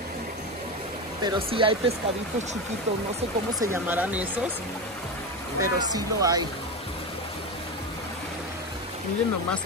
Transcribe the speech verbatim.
Pero sí hay pescaditos chiquitos, no sé cómo se llamarán esos, pero sí lo hay. Miren nomás